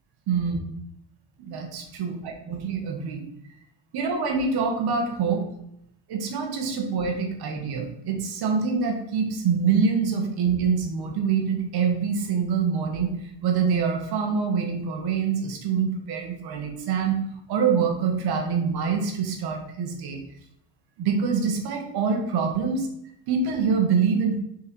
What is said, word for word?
Hmm. That's true. I totally agree. You know, when we talk about hope, it's not just a poetic idea, it's something that keeps millions of Indians motivated every single morning, whether they are a farmer waiting for rains, a student preparing for an exam, or a worker traveling miles to start his day. Because despite all problems, people here believe in